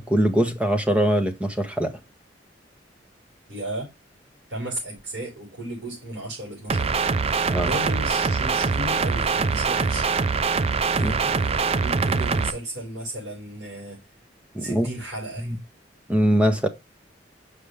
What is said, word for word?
كل جزء عشرة لاتناشر حلقة. يا خمس اجزاء وكل جزء من عشرة ل اتناشر اه برضه مش مش مش ممكن يكون المسلسل مثلا آه، مم- ستين حلقة مثلا